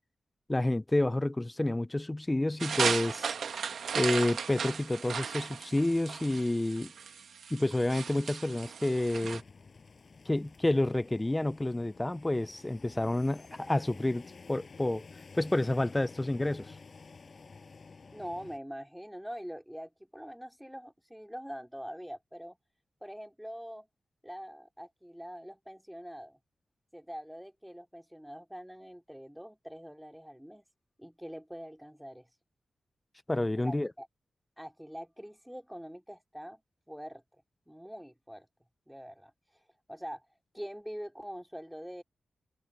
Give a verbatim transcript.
La gente de bajos recursos tenía muchos subsidios y pues eh, Petro quitó todos estos subsidios y, y pues obviamente muchas personas que, que, que los requerían o que los necesitaban pues empezaron a, a sufrir por, por, pues por esa falta de estos ingresos. No, me imagino, ¿no? Y, lo, y aquí por lo menos sí los, sí los dan todavía, pero por ejemplo, la, aquí la, los pensionados, se te habla de que los pensionados ganan entre dos tres dólares al mes. ¿Y qué le puede alcanzar eso? Para vivir un día. Aquí la crisis económica está fuerte, muy fuerte, de verdad. O sea, ¿quién vive con un sueldo de